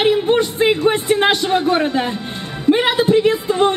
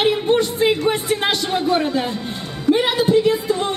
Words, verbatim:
Оренбуржцы и гости нашего города, мы рады приветствовать